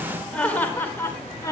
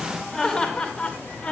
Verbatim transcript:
(no speech)